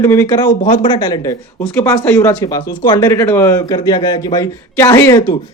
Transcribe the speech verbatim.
mimic कर रहा है, वो बहुत बड़ा टैलेंट है, उसके पास था युवराज के पास, उसको अंडररेटेड कर दिया गया कि भाई क्या ही है तू,